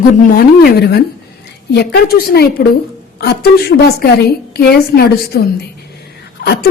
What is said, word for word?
Good morning everyone. ఎక్కడ చూసినా ఇప్పుడు అతుల్ సుభాష్ గారి కేసు నడుస్తుంది. అతుల్